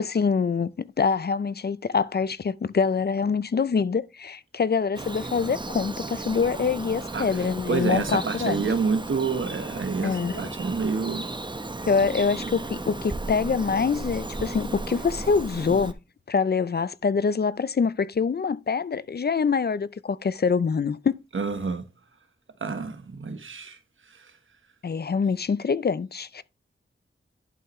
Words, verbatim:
Assim, a realmente aí a parte que a galera realmente duvida, que a galera sabia fazer conta pra saber erguer as pedras, né, e Pois é, essa montar por parte aí é elas. muito. É, aí essa É. parte é meio. Eu, eu acho que o, que o que pega mais é, tipo assim, o que você usou pra levar as pedras lá pra cima, porque uma pedra já é maior do que qualquer ser humano. Aham. Ah, mas. Aí é realmente intrigante.